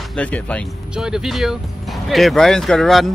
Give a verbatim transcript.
let's get flying. Enjoy the video. Okay, Brian's got to run.